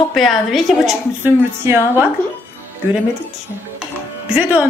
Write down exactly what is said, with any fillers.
Çok beğendim. İki buçuk zümrüt ya. Bak. Göremedik ki. Bize dön.